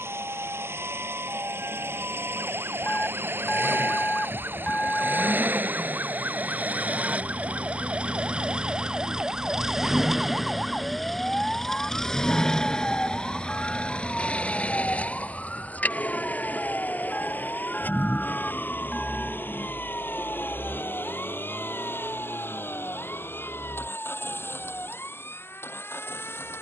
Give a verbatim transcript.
(no speech)